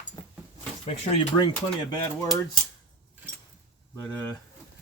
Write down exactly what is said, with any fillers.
Make sure you bring plenty of bad words. But uh,